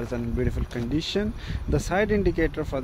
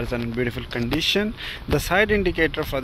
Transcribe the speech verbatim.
in beautiful condition. The side indicator for